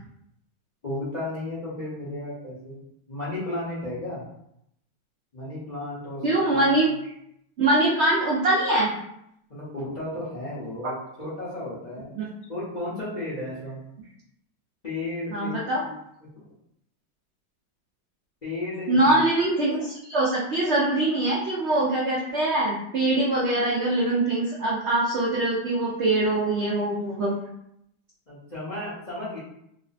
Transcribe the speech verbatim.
उगता नहीं है तो फिर मिलेगा कैसे? मनी प्लानेट है क्या? मनी प्लांट और क्यों सब। मनी मनी प्लांट उगता नहीं है? मतलब उगता तो है, वो छोटा सा होता है। और कौन सा पेड़ है ऐसा? पेड़ हाँ बताओ। पेड़ पेड़ नॉन ही। लिविंग थिंग्स भी हो सकती है, जरूरी नहीं है कि वो क्या कहते हैं पेड़ ही वगैरह ही हो लिविंग थिंग्स। अब आप सोच रहे हो कि वो पेड़ हो, ये हो वो हो। अच्छा मैं समझ गया।